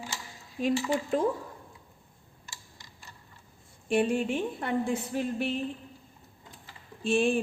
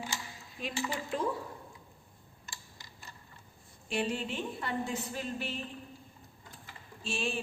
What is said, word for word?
input to L E D, and this will be A